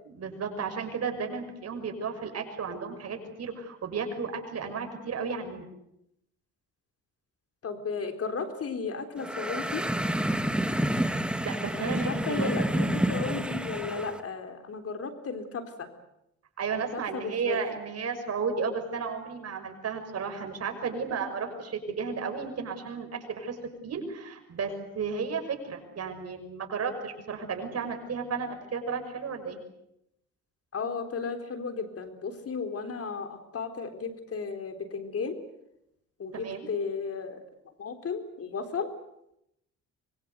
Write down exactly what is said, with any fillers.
بالضبط، عشان كده دايمًا بتلاقيهم بيبدعوا في الأكل وعندهم حاجات كتير، وبياكلوا أكل أنواع كتيرة أوي عننا. طب جرّبتِ أكلة فرنسي؟ لأ بس أنا مش عارفة هي الأكلة دي فرنسي والّا لأ، أنا جرّبت الكبسة، أيوه أنا أسمع كبسة إن هي بالفراخ. إن هي سعودي آه، بس أنا عمري ما عملتها بصراحة، مش عارفة ليه ما ما رُحتش الاتجاه ده أوي، يمكن عشان الأكل باحسه تقيل، بس هي فكرة، يعني ما جرّبتش بصراحة. طب أنتِ عملتيها فعلًا قبل كده طلعت حلوة والّا إيه؟ آه، طلعت حلوة جدًا. بُصّي، هو أنا قطّعت جِبت بتنجان وجِبت تمام. طماطم وبصل